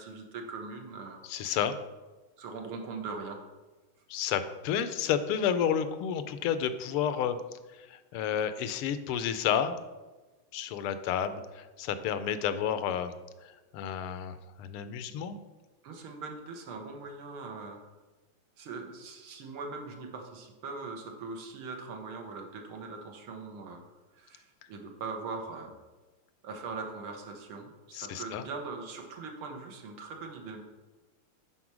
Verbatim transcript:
Activités communes, heu C'est ça. se rendront compte de rien. Ça peut être ça peut valoir le coup, en tout cas, de pouvoir, heu heu, essayer de poser ça, sur la table. Ça permet d'avoir, heu, un un amusement? Ouais, c'est une bonne idée, c'est un bon moyen, heu, c'est si si moi-même je n'y participe pas, heu, ça peut aussi être un moyen, voilà, de détourner l'attention, heu et de pas avoir, heu, à faire la conversation. Ça C'est peut être ça. bien de sur tous les points de vue, c'est une très bonne idée.